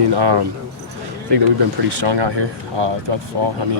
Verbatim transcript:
Um, I think that we've been pretty strong out here uh, throughout the fall. I mean,